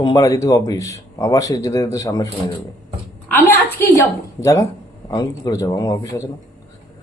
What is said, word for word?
সোমবার আজ তুই অফিস আবার শেষ যেতে যেতে সামনে শুনে যাবে। আমি আজকেই যাবো। জায়গা আমি কি করে যাবো, আমার অফিস আছে না।